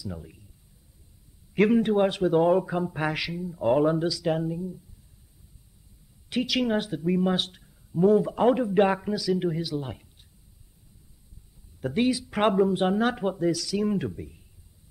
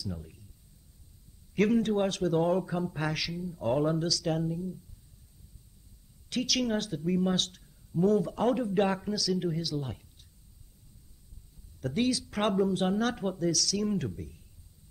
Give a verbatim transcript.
personally, given to us with all compassion, all understanding, teaching us that we must move out of darkness into his light, that these problems are not what they seem to be,